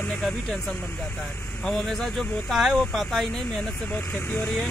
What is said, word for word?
करने का भी टेंशन बन जाता है। हम हमेशा जो बोता है वो पाता ही नहीं, मेहनत से बहुत खेती हो रही है।